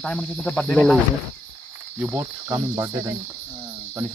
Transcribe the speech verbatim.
Time on the birthday. You both come in birthday then.